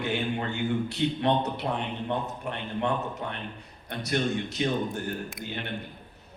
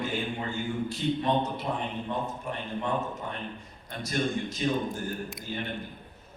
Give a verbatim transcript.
game where you keep multiplying and multiplying and multiplying until you kill the, the enemy.